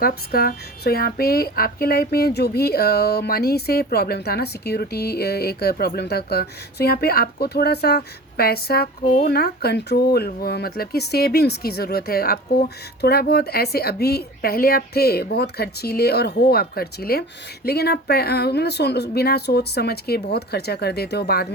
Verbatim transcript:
Cups का। सो so, यहाँ पे आपके लाइफ में जो भी मनी से प्रॉब्लम था ना, सिक्योरिटी एक प्रॉब्लम था। सो so, यहाँ पे आपको थोड़ा सा पैसा को ना कंट्रोल, मतलब कि सेविंग्स की ज़रूरत है आपको। थोड़ा बहुत ऐसे, अभी पहले आप थे बहुत खर्चीले और हो आप खर्चीले, लेकिन आप मतलब बिना सोच समझ के बहुत खर्चा कर देते हो, बाद में